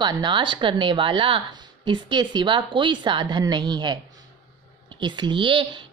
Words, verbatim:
का नाश करने वाला इसके सिवा कोई साधन नहीं है। इसलिए